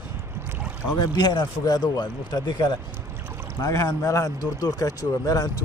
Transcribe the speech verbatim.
xogaa biyaha inaan fogaado waay mugta hadii kale naagahan meelahan duurduurka jooga meelahan